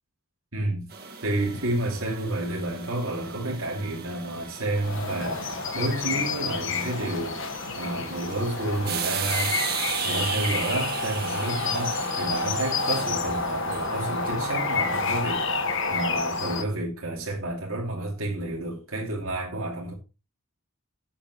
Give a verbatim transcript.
Ừm, thì khi mà xem như vậy thì bạn có, gọi là, có cái trải nghiệm nào mà xem và đối chiếu với lại những cái điều mà người đối phương người ta người ta theo dõi á, xem những cái clip đó thì bạn có thấy có sự trùng hợp và có sự chính xác nào trong cái việc ờ, từ cái việc, ờ, xem bài tập đó mà có tiên liệu được cái tương lai của họ không?